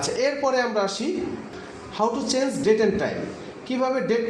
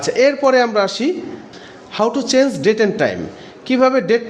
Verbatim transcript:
আচ্ছা, এরপরে আমরা আসি how to change date and time. কীভাবে ডেট